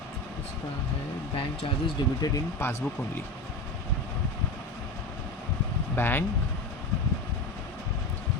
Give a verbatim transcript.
इसका है bank charges debited in passbook only. Bank